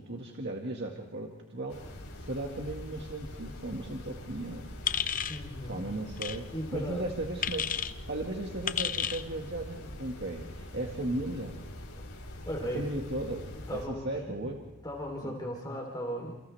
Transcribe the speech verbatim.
Se calhar viajar para fora de Portugal fará também uma excelente oportunidade. Toma, não sei. Mas não desta vez, mas, olha, mas esta vez vai tentar viajar com quem? É a família? A família toda? Estávamos a pensar, estávamos